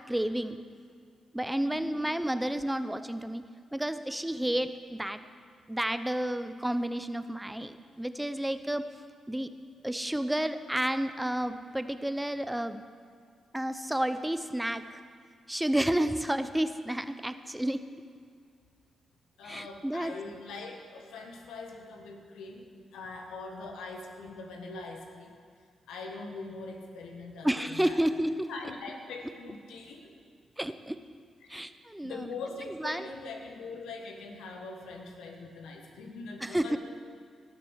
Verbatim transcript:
craving. But and when my mother is not watching to me, because she hate that that uh, combination of my, which is like uh, the uh, sugar and uh, particular uh, uh, salty snack, sugar and salty snack actually. Uh, That's I like French fries with a whipped cream uh, or the ice cream, the vanilla ice cream. I don't do more experiment other than that. I like it clean. The no. most One experiment I can do is like I can have a French fries with an ice cream. That's all.